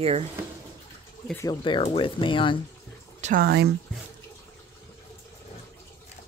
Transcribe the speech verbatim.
here, if you'll bear with me on time.